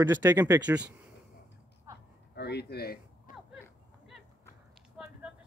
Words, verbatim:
We're just taking pictures. How are you today? Oh, good. Good. Just wanted enough to